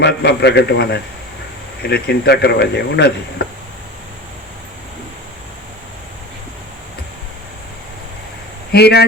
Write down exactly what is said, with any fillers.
પરમાત્મા પ્રગટવાના છે, એટલે ચિંતા કરવા જેવું નથી. હે